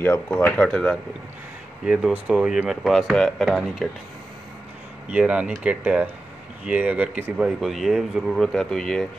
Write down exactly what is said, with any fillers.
ये आपको आठ आठ हज़ार रुपये की। ये दोस्तों ये मेरे पास है रानी किट, ये रानी किट है। ये अगर किसी भाई को ये ज़रूरत है तो ये